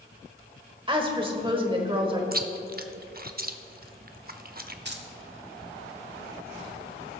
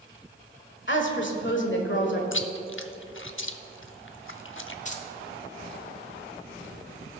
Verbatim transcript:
As for supposing that girls are